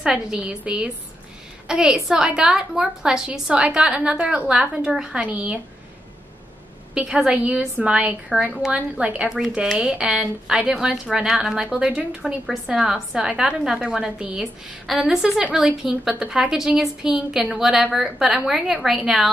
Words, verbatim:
Excited to use these. Okay, so I got more plushies. So I got another lavender honey because I use my current one like every day and I didn't want it to run out, and I'm like, well, they're doing twenty percent off, so I got another one of these. And then this isn't really pink, but the packaging is pink and whatever, but I'm wearing it right now.